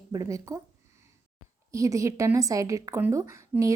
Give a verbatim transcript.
ಬಿಡಬೇಕು. ಇದು ಹಿಟ್ಟನ್ನು ಸೈಡ್ ಇಟ್ಕೊಂಡು ನೀರು